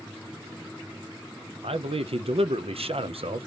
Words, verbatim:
I believe he deliberately shot himself